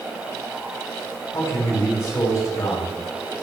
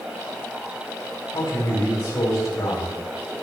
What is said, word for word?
How can we read so down?